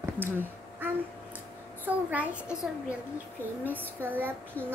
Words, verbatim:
Mm-hmm. Um, so rice is a really famous Filipino